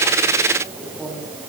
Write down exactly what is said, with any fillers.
(no speech)